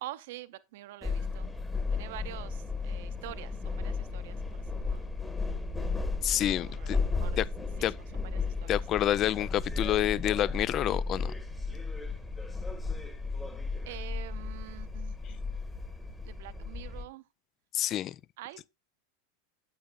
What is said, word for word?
Oh, sí, Black Mirror lo he visto. Tiene varios eh, historias, son varias historias. Sí, ¿te, te, ac- te ac- Sí, son varias te historias. acuerdas de algún capítulo de, de Black Mirror o, o no? Em, de Black Mirror. Sí, Hay